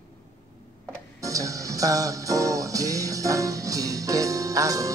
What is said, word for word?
Five, four, ten, get out of